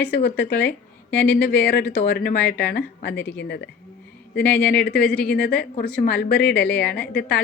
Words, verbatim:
സുഹൃത്തുക്കളെ, ഞാൻ ഇന്ന് വേറൊരു തോരനുമായിട്ടാണ് വന്നിരിക്കുന്നത്. ഇതിനായി ഞാൻ എടുത്തു വെച്ചിരിക്കുന്നത് കുറച്ച് മൽബറിയുടെ ഇലയാണ്. ഇത്